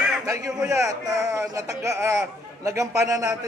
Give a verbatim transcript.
Thank you kuya at uh, natangga, uh, nagampanan natin